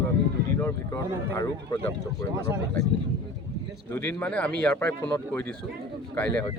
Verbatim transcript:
আমি দুদিনৰ ভিতৰত আৰু পৰ্যাপ্ত পৰিমাণৰ পঠাই দিম। দুদিন মানে আমি ইয়াৰ পৰাই ফোনত কৈ দিছোঁ, কাইলৈ হয়তো